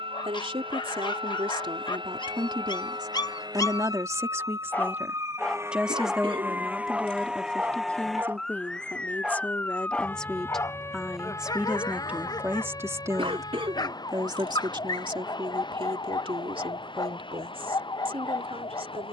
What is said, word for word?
that a ship would sail from Bristol in about twenty days, and another six weeks later, just as though it were not the blood of fifty kings and queens that made so red and sweet, aye, sweet as nectar, thrice distilled, those lips which now so freely paid their dues in coined bliss, seemed unconscious of